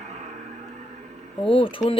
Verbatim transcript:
오, 좋은데?